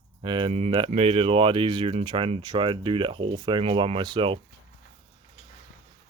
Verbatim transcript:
and that made it a lot easier than trying to try to do that whole thing all by myself.